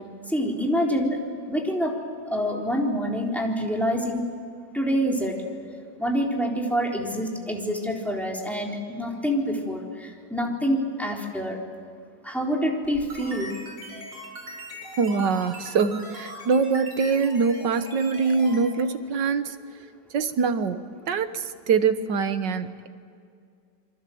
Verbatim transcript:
See, imagine waking up uh, one morning and realizing today is it. Only twenty-four exist, existed for us and nothing before, nothing after. How would it be feel? Wow, so no birthdays, no past memories, no future plans, just now. That's terrifying and